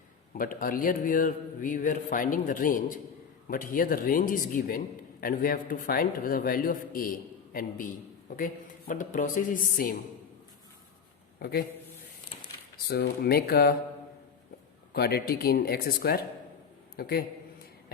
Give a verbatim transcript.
But earlier we were, we were finding the range, but here the range is given and we have to find the value of A and B. Okay, but the process is same. Okay, so make a quadratic in x square. Okay,